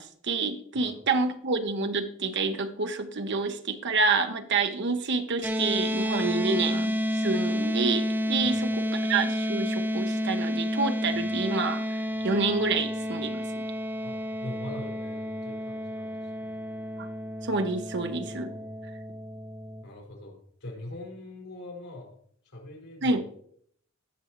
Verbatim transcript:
して、で、一旦向こうに戻って大学を卒業してから、また院生として日本ににねん住んで、で、そこから就職をしたので、トータルで今よねんぐらい住んでますね。あ、でもまだよねんっていう感じなんですね。そうです、そうです。なるほど。じゃあ日本語はまあ喋れはい。る